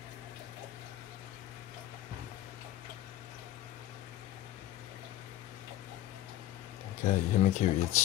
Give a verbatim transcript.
Okay, you hear me, Q? It's